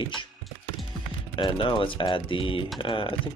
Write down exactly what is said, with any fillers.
And now let's add the, uh, I think